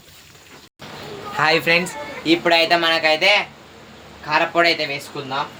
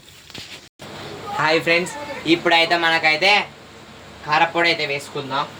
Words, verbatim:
Hi friends, ఇప్పుడైతే మనకైతే కారపొడి అయితే వేసుకుందాం.